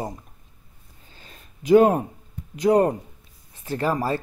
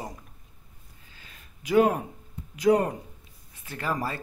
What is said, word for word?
Джон, Джон, стрига майка.